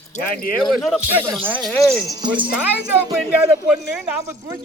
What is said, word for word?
ஒரு தாய் தோப்பு இல்லாத பொண்ணு நாம தூக்கி